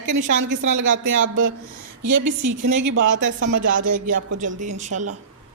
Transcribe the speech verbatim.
के निशान किस तरह लगाते हैं, अब ये भी सीखने की बात है, समझ आ जाएगी आपको जल्दी इंशाल्लाह।